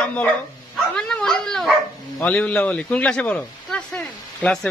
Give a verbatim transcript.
নাম বলো। আমার নাম অলিউল্লাহ। অলিউল্লাহ অলি। কোন ক্লাসে পড়ো? Class seven. ক্লাস